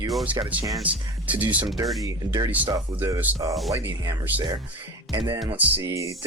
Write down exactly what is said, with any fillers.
You always got a chance to do some dirty and dirty stuff with those uh, lightning hammers there. And then let's see.